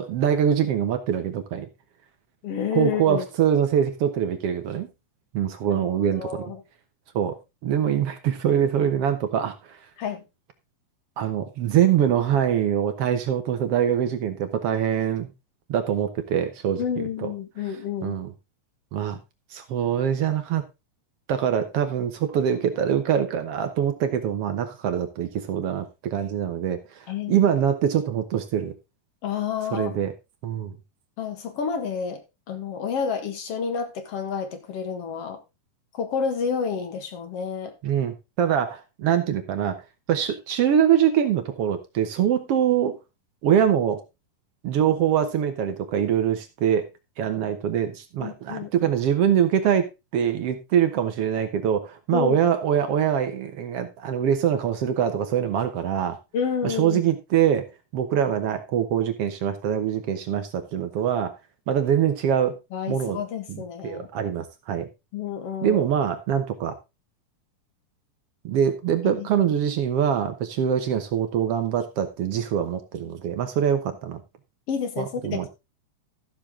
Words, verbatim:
大学受験が待ってるわけ、とかに。高校は普通の成績取ってればいけるけどね。うん、そこの上のところに。そう。でも今言って、それで、それでなんとか、はい。あの、全部の範囲を対象とした大学受験ってやっぱ大変だと思ってて、正直言うと。うん。まあ、それじゃなかったから、多分外で受けたら受かるかなと思ったけど、まあ中からだといけそうだなって感じなので、今になってちょっとほっとしてる。それで。うん。あ、そこまで、あの、親が一緒になって考えてくれるのは心強いでしょうね。うん。ただ、なんていうのかな。やっぱし中学受験のところって相当親も情報を集めたりとかいろいろしてやんないとで、まあ、なんていうかな、自分で受けたいって言ってるかもしれないけど、まあ、親、親、親が、あの、嬉しそうな顔するかとかそういうのもあるから、まあ、正直言って、僕らがな高校受験しました、大学受験しましたっていうのとは、また全然違うものってあります。はい。でもまあ、なんとか。で、で、彼女自身は、やっぱ中学受験相当頑張ったっていう自負は持ってるので、まあ、それは良かったなっていいですね。その時